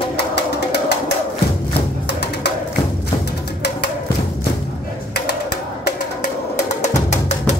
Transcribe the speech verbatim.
(no speech)